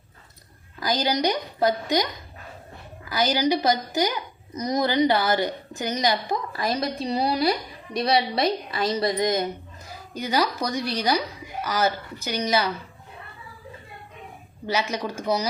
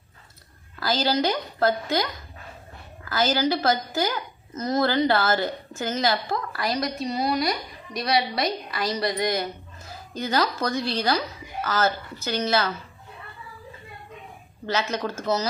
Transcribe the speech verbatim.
ஐரெண்டு பத்து, ஐரெண்டு பத்து, மூ ரெண்டு ஆறு. சரிங்களா? அப்போது ஐம்பத்தி மூணு டிவைட் பை ஐம்பது, இதுதான் பொது விகிதம் ஆர். சரிங்களா? பிளாக்கில் கொடுத்துக்கோங்க.